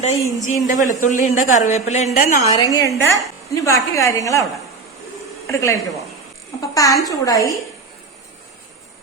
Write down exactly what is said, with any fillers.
ഇവിടെ ഇഞ്ചിയുണ്ട്, വെളുത്തുള്ളിയുണ്ട്, കറിവേപ്പിലയുണ്ട്, നാരങ്ങയുണ്ട്. ഇനി ബാക്കി കാര്യങ്ങൾ അവിടെ അടുക്കളയിലേക്ക് പോകാം. അപ്പൊ പാൻ ചൂടായി.